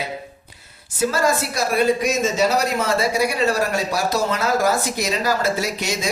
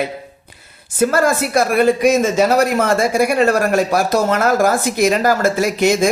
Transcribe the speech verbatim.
சிம்ம ராசிக்காரர்களுக்கு இந்த ஜனவரி மாத கிரக நிலவரங்களை பார்த்தோமானால் ராசிக்கு இரண்டாம் இடத்திலே கேது,